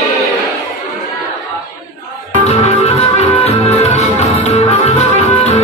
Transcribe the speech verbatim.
(no speech)